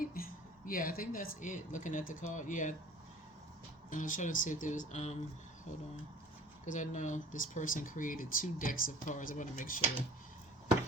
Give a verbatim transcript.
Yeah, I think that's it. Looking at the card, yeah. I was trying to see if there was, um, hold on. Because I know this person created two decks of cards. I want to make sure